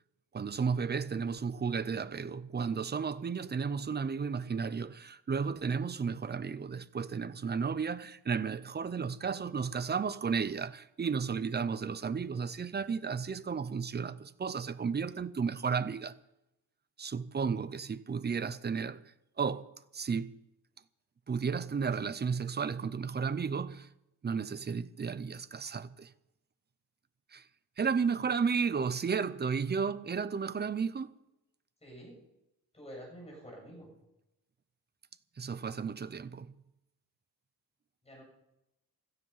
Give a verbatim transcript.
Cuando somos bebés tenemos un juguete de apego. Cuando somos niños tenemos un amigo imaginario. Luego tenemos un mejor amigo. Después tenemos una novia. En el mejor de los casos nos casamos con ella y nos olvidamos de los amigos. Así es la vida, así es como funciona. Tu esposa se convierte en tu mejor amiga. Supongo que si pudieras tener, o si pudieras tener relaciones sexuales con tu mejor amigo, no necesitarías casarte. Era mi mejor amigo, ¿cierto? ¿Y yo era tu mejor amigo? Sí, tú eras mi mejor amigo. Eso fue hace mucho tiempo. Ya no.